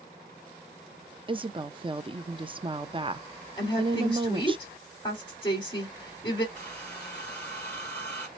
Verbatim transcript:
Isabel failed even to smile back. And have and things to eat? Asked Stacy. Even